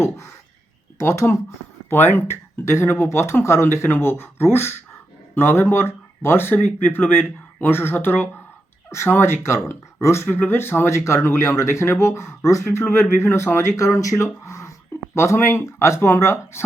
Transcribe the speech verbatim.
প্রথম পয়েন্ট দেখে নেব, প্রথম কারণ দেখে নেব রুশ নভেম্বর বলশেভিক বিপ্লবের উনিশশো সতেরো সামাজিক কারণ। রুশ বিপ্লবের সামাজিক কারণগুলি আমরা দেখে নেব। রুশ বিপ্লবের বিভিন্ন সামাজিক কারণ ছিল। প্রথমেই আসবো আমরা